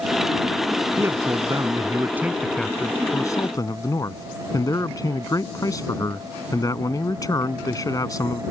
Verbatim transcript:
He had told them that he would take the captive to the Sultan of the North, and there obtain a great price for her, and that when he returned they should have some of